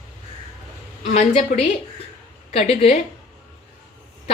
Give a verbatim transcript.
மஞ்சப்பொடி, கடுகு,